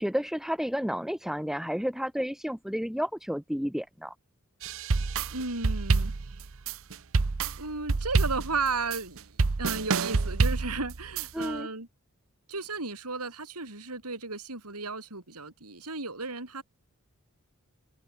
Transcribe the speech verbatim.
觉得是他的一个能力强一点，还是他对于幸福的一个要求低一点呢？嗯嗯，这个的话，嗯，有意思，就是，嗯，就像你说的，他确实是对这个幸福的要求比较低。像有的人他